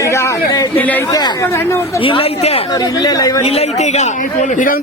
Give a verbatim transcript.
ಈಗ ಇಲ್ಲೈತೆ ಇಲ್ಲೈತೆ ಇಲ್ಲೈತೆ ಈಗ ಈಗ